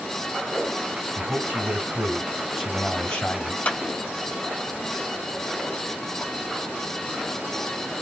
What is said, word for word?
I hoped he would approve. She went on shyly.